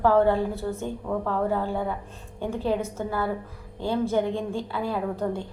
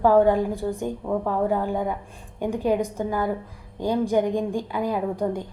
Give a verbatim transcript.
పావురాలను చూసి, ఓ పావురాళ్ళరా, ఎందుకు ఏడుస్తున్నారు, ఏం జరిగింది అని అడుగుతుంది.